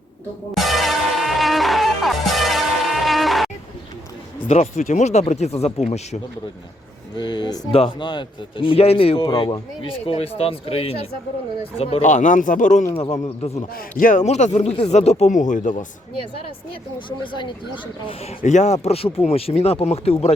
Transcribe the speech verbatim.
Здравствуйте, можно обратиться за помощью? Доброго дня. Ви да. знаєте, те, що я військовий, право. військовий стан в країні. Заборонено. А, нам заборонено вам дозвонити. Я можна звернутися за допомогою до вас? Ні, зараз ні, тому що ми зайняті іншим правопорушенням. Я прошу допомоги, мені допомогти убрати